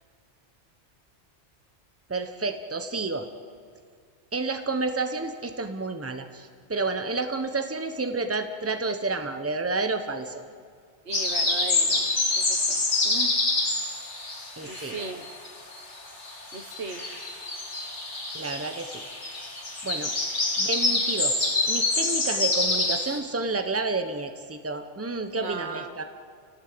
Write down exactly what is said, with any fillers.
Perfecto, sigo. En las conversaciones, esta es muy mala, pero bueno, en las conversaciones siempre tra trato de ser amable, ¿verdadero o falso? Y verdadero, ¿qué es eso? Y sí. sí. Y sí. La verdad que sí. Bueno, veintidós. Mis técnicas de comunicación son la clave de mi éxito. Mm, ¿Qué opinas no. de esta?